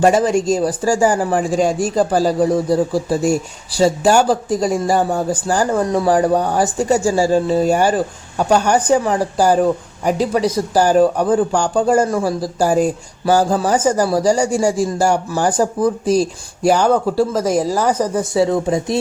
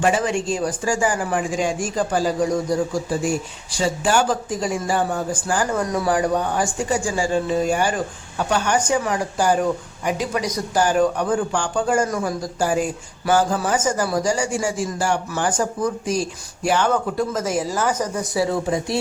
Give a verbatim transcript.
ಬಡವರಿಗೆ ವಸ್ತ್ರದಾನ ಮಾಡಿದರೆ ಅಧಿಕ ಫಲಗಳು ದೊರಕುತ್ತದೆ. ಶ್ರದ್ಧಾಭಕ್ತಿಗಳಿಂದ ಮಾಘ ಸ್ನಾನವನ್ನು ಮಾಡುವ ಆಸ್ತಿಕ ಜನರನ್ನು ಯಾರು ಅಪಹಾಸ್ಯ ಮಾಡುತ್ತಾರೋ, ಅಡ್ಡಿಪಡಿಸುತ್ತಾರೋ ಅವರು ಪಾಪಗಳನ್ನು ಹೊಂದುತ್ತಾರೆ. ಮಾಘ ಮಾಸದ ಮೊದಲ ದಿನದಿಂದ ಮಾಸ ಪೂರ್ತಿ ಯಾವ ಕುಟುಂಬದ ಎಲ್ಲ ಸದಸ್ಯರು ಪ್ರತಿ